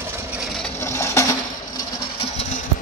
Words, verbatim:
(no speech)